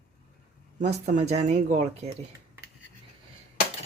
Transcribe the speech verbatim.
મસ્ત મજાની ગોળ કેરી.